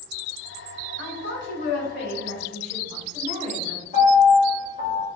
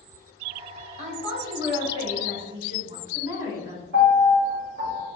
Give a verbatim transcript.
I thought you were afraid Lucky should want to marry her.